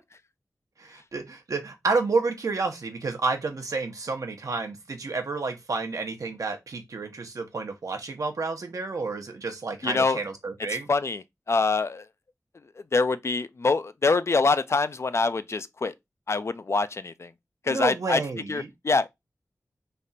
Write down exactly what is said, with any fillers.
The the out of morbid curiosity, because I've done the same so many times, did you ever, like, find anything that piqued your interest to the point of watching while browsing there, or is it just, like, You kinda know, channel it's surfing? funny, uh, there would be mo there would be a lot of times when I would just quit. I wouldn't watch anything 'cause No I'd I'd figure way! yeah.